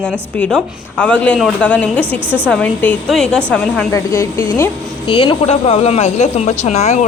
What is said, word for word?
ನನ್ನ ಸ್ಪೀಡು ಆವಾಗಲೇ ನೋಡಿದಾಗ ನಿಮಗೆ ಸಿಕ್ಸ್ ಸೆವೆಂಟಿ ಇತ್ತು, ಈಗ ಸೆವೆನ್ ಹಂಡ್ರೆಡ್ಗೆ ಇಟ್ಟಿದ್ದೀನಿ. ಏನು ಕೂಡ ಪ್ರಾಬ್ಲಮ್ ಆಗಿಲ್ಲ, ತುಂಬ ಚೆನ್ನಾಗಿ